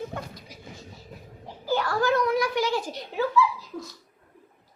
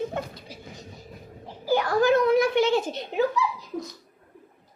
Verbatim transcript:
আমারও ওন্না ফেলে গেছে। রূপা